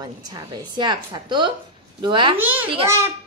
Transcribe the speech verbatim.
Cabai, siap. Satu, dua, tiga.